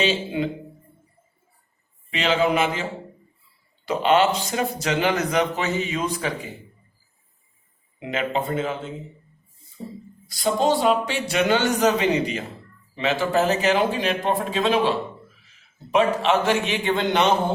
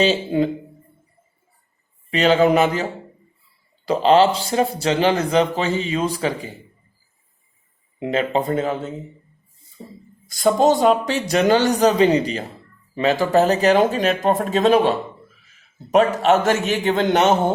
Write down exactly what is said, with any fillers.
PL account ना दिया तो आप सिर्फ जनरल रिजर्व को ही यूज करके नेट प्रॉफिट निकाल देंगे। सपोज आप पे जनरल रिजर्व भी नहीं दिया, मैं तो पहले कह रहा हूं कि नेट प्रॉफिट गिवन होगा, बट अगर ये गिवन ना हो